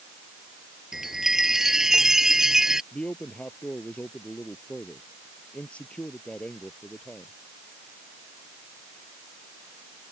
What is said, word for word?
The opened half door was opened a little further, and secured at that angle for the time.